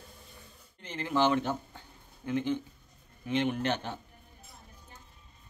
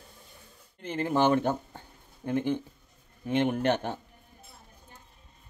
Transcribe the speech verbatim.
ഇനി ഇതിന് മാവെടുക്കാം. എന്നിട്ട് ഇങ്ങനെ ഉണ്ടാക്കാം.